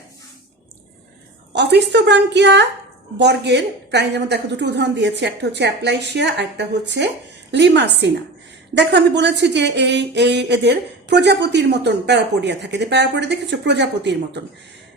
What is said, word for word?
অফিস্তোব্রাঙ্কিয়া বর্গের প্রাণীদের মধ্যে দেখো দুটো উদাহরণ দিয়েছি, একটা হচ্ছে অ্যাপ্লাইশিয়া আর একটা হচ্ছে লিমার্সিনা। দেখো আমি বলেছি যে এই এদের প্রজাপতির মতন প্যারাপোডিয়া থাকে, যে প্যারাপোডিয়া দেখেছো প্রজাপতির মতন।